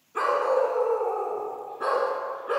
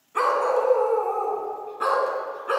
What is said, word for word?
(no speech)